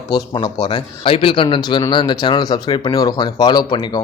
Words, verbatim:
Post பண்ண போகிறேன். IPL contents வேணும்னா இந்த சேனலை சப்ஸ்கிரைப் பண்ணி ஒரு கொஞ்சம் ஃபாலோ பண்ணிக்கோங்க.